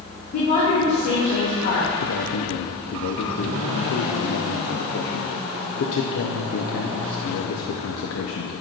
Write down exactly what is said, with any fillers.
devoted to the people, and uh, the two can, they can ask, and that is the consecration to